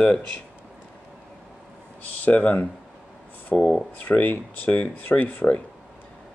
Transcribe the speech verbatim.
Search seven four three two three three.